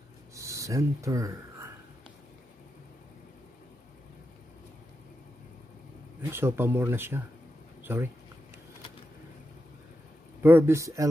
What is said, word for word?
Center. Eh, so pa more na siya. Sorry. Purvis L